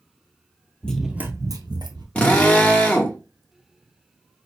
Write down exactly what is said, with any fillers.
(no speech)